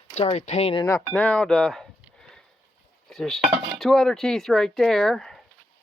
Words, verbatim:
It's already painting up now. To, there's two other teeth right there.